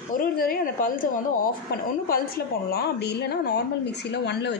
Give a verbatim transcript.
ஒரு ஒரு தடவையும் அந்த பல்ஸை வந்து ஆஃப் பண்ண, ஒன்றும் பல்ஸில் போடலாம், அப்படி இல்லைனா நார்மல் மிக்சியில் ஒன்னில் வச்சு